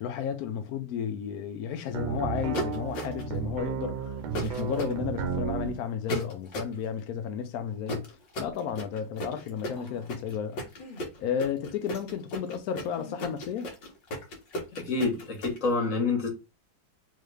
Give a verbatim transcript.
له حياته اللي المفروض ي ي يعيشها زي ما هو عايز، زي ما هو حابب، زي ما هو يقدر، مش مجرد إن أنا باشوف فلان عمل إيه فاعمل زيه، أو فلان بيعمل كذا فأنا نفسي أعمل زيه. لأ طبعًا، ما أنت أنت ما تعرفش لمّا تعمل كده هتكون سعيد والّا لأ. آآ تفتكر إنها ممكن تكون بتأثّر شوية على الصحة النفسية؟ أكيد، أكيد طبعًا، لإن أنت